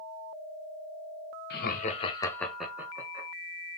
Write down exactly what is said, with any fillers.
(no speech)